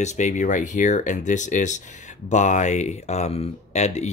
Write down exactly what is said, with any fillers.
this baby right here, and this is by um, Ed